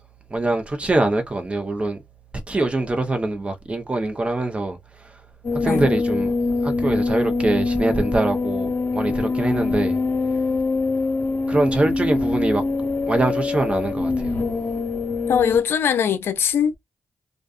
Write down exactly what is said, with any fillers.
마냥 좋지는 않을 것 같네요. 물론 특히 요즘 들어서는 막 인권 인권 하면서 학생들이 좀 학교에서 자유롭게 지내야 된다라고 많이 들었긴 했는데 그런 자율적인 부분이 막 마냥 좋지만은 않은 것 같아요. 저 요즘에는 이제 진짜